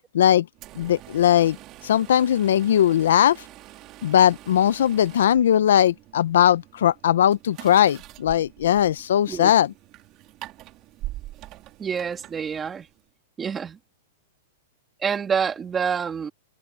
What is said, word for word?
Like the, like sometimes it makes you laugh, but most of the time you're like about cr- about to cry. Like yeah, it's so sad. Yes, they are. Yeah, and the the um,